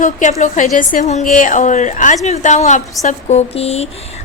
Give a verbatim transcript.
Hope कि आप लोग खैरियत से होंगे। और आज मैं बताऊं आप सबको कि